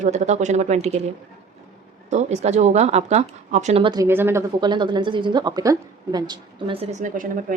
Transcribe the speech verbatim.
जरूरत है। बताओ क्वेश्चन नंबर ट्वेंटी के लिए। तो इसका जो होगा आपका option number three, measurement of the focal length of the lenses using the optical bench. तो मैं सिर्फ इसमें क्वेश्चन नंबर